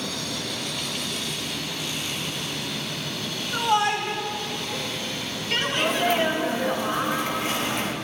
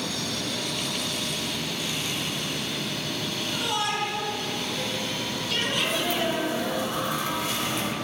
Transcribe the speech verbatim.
(no speech)